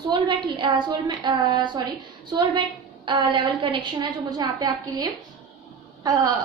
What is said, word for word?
soulmate soulmate sorry soulmate level connection है जो मुझे यहाँ पे आपके लिए